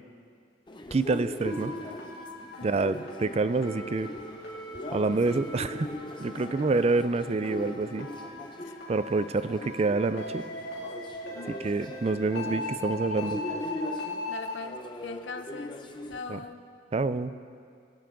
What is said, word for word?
quita el estrés, ¿no? Ya te calmas, así que hablando de eso, yo creo que me voy a ir a ver una serie o algo así para aprovechar lo que queda de la noche. Así que nos vemos, Vic, que estamos hablando. Dale pues, que descanses. Chao. Chao.